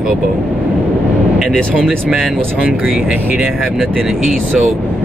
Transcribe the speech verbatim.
hobo. And this homeless man was hungry and he didn't have nothing to eat, so